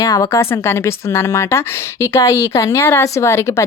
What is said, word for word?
అవకాశం కనిపిస్తుందన్నమాట. ఇక ఈ కన్యా రాశి వారికి